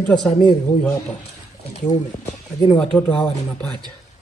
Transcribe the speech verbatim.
Samiri huyu hapa kwa kiume, lakini watoto hawa ni mapacha.